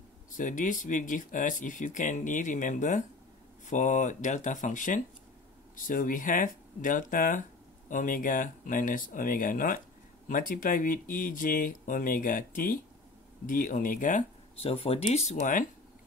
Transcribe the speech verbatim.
So this will give us, if you can remember, for delta function. So we have delta omega minus omega naught multiplied with E J omega T d omega. So for this one,